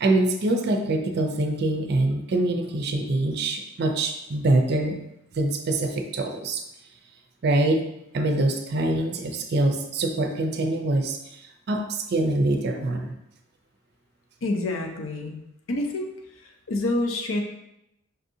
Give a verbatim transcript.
I mean, skills like critical thinking and communication age much better than specific tools, right? I mean, those kinds of skills support continuous upskilling later on. Exactly. And I think those strict